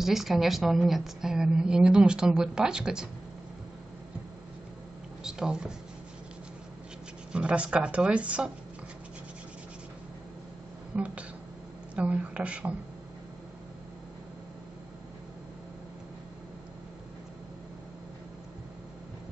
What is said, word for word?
Здесь, конечно, он нет, наверное. Я не думаю, что он будет пачкать стол. Он раскатывается. Вот, довольно хорошо.